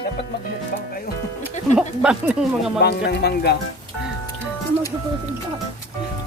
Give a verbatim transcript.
Dapat magmukbang kayo. Mukbang ng mga mangga. Mukbang ng mangga.